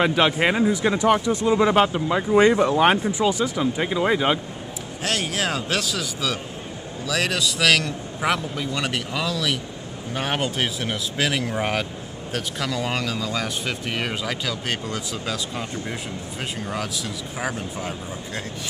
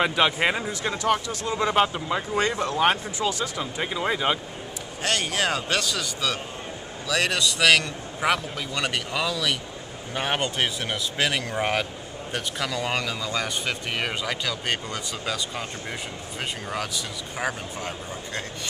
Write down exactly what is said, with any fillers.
And Doug Hannon, who's going to talk to us a little bit about the microwave line control system. Take it away, Doug. Hey, yeah, this is the latest thing, probably one of the only novelties in a spinning rod that's come along in the last fifty years. I tell people it's the best contribution to fishing rods since carbon fiber, okay?